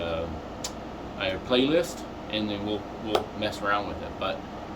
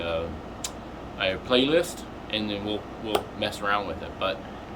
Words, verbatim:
uh, a playlist, and then we'll we'll mess around with it. But